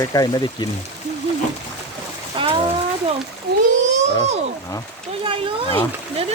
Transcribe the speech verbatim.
ใกล้ๆไม่ได้กินปลาตัวโอ้ตัวใหญ่เลย